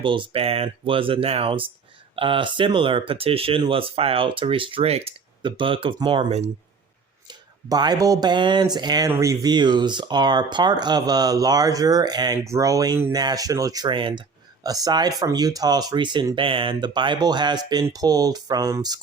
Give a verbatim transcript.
Bulls ban was announced, a similar petition was filed to restrict the Book of Mormon. Bible bans and reviews are part of a larger and growing national trend. Aside from Utah's recent ban, the Bible has been pulled from schools